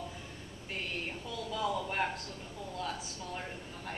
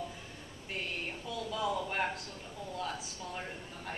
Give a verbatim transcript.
The whole ball of wax looked a whole lot smaller than the